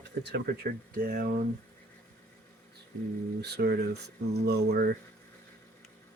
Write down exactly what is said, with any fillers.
the temperature down to sort of lower